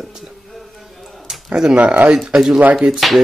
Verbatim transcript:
I don't know. I I do like it.